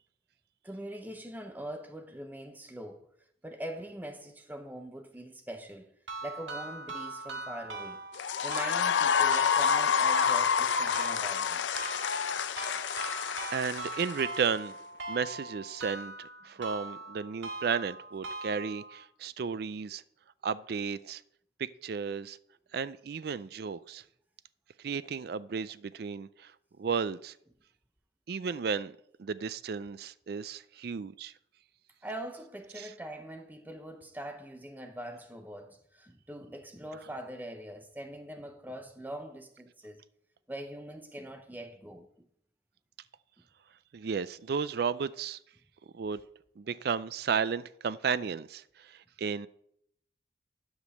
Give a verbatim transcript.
Communication on Earth would remain slow, but every message from home would feel special, like a warm breeze from far away, reminding people that someone else is thinking about them. And in return, messages sent from the new planet would carry stories, updates, pictures, and even jokes, creating a bridge between worlds, even when the distance is huge. I also picture a time when people would start using advanced robots to explore farther areas, sending them across long distances where humans cannot yet go. Yes, those robots would become silent companions in